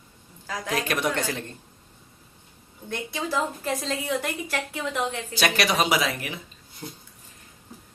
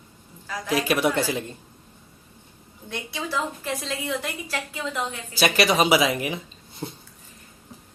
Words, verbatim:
देख के बताओ कैसी लगी, देख के बताओ कैसी लगी होता है कि चख के बताओ कैसी लगी। चख के तो हम बताएंगे ना।